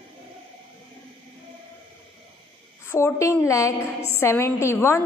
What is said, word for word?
fourteen lakh seventy-one